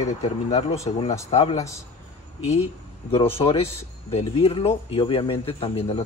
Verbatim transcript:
determinarlo según las tablas y grosores del birlo y obviamente también de la